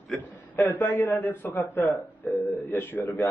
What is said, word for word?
Evet, ben genelde hep sokakta e, yaşıyorum yani.